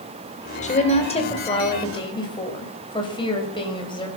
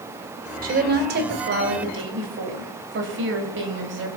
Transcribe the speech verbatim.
She would not take the flower the day before, for fear of being observed.